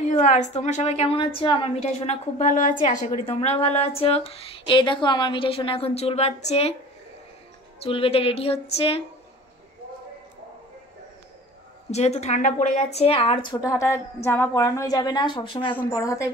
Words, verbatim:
Viewers তোমরা সবাই কেমন আছো? আমার মিঠাই সোনা খুব ভালো আছে, আশা করি তোমরাও ভালো আছো। এই দেখো আমার মিঠাই সোনা এখন চুল বাঁধছে, চুল বেঁধে রেডি হচ্ছে। যেহেতু ঠান্ডা পড়ে গেছে আর ছোট হাতা জামা পরানোই যাবে না, সবসময় এখন বড় হাতায়